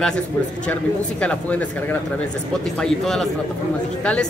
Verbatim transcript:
Gracias por escuchar mi música, la pueden descargar a través de Spotify y todas las plataformas digitales.